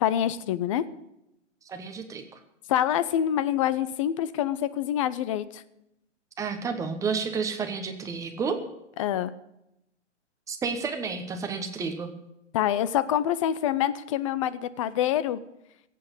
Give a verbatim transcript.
Farinha de trigo, né? Farinha de trigo. Fala assim numa linguagem simples que eu não sei cozinhar direito. Ah, tá bom. Duas xícaras de farinha de trigo. Ah, Sem fermento, a farinha de trigo. tá, eu só compro sem fermento porque meu marido é padeiro